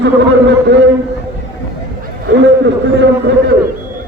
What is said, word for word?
মধ্যে স্টেডিয়াম থেকে